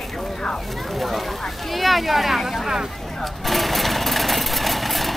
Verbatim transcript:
鸡呀，就要两个串。